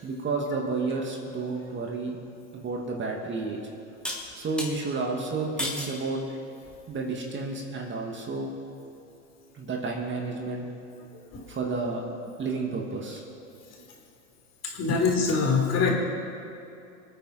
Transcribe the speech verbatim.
because the buyers don't worry about the battery age. So we should also think about the distance and also the time management for the living purpose. That is uh, correct.